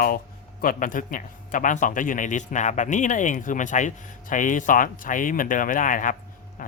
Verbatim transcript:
เรากดบันทึกเนี่ยกลับบ้านสองจะอยู่ในลิสต์นะครับแบบนี้นั่นเองคือมันใช้ใช้ซ้อนใช้เหมือนเดิมไม่ได้นะครับ